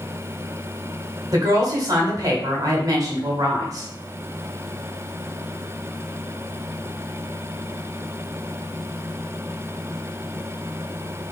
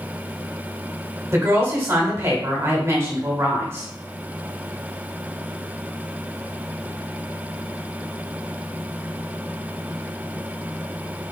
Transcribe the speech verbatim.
The girls who signed the paper I have mentioned will rise.